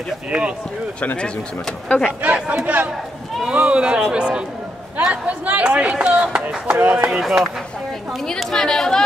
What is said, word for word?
Try not to zoom too much. Okay. Oh, that's risky. That was nice, Rico. Nice job, Rico. We need a timeout.